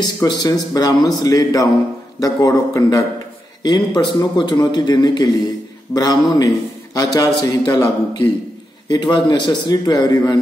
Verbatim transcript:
These questions Brahmins laid down the code of conduct. इन प्रश्नों को चुनौती देने के लिए ब्राह्मणों ने आचार संहिता लागू की. It was necessary to everyone